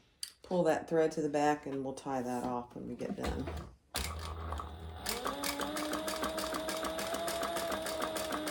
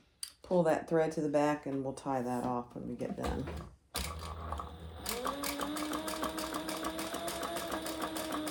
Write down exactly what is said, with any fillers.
pull that thread to the back and we'll tie that off when we get done.